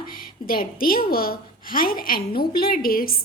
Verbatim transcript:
that there were higher and nobler deeds